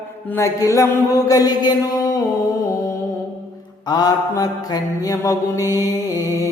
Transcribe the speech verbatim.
నకిలంబు గలిగెను ఆత్మ కన్యమగునే.